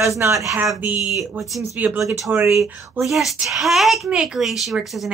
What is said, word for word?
does not have the, what seems to be obligatory, well, yes, technically she works as an